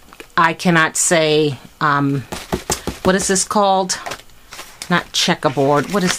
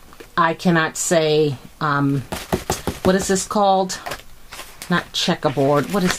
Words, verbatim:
I cannot say, um, what is this called? Not checkerboard. What is